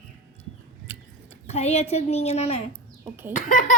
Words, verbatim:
கறி வச்சது நீங்க தானே? ஓகே.